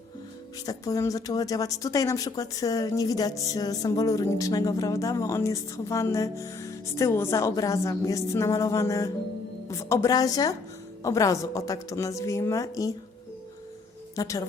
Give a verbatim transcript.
że tak powiem, zaczęło działać. Tutaj na przykład nie widać symbolu runicznego, prawda, bo on jest schowany z tyłu, za obrazem. Jest namalowany w obrazie obrazu, o tak to nazwijmy, i na czerwono.